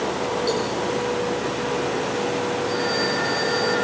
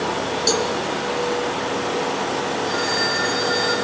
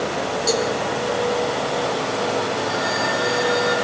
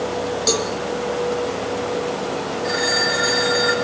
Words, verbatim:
(no speech)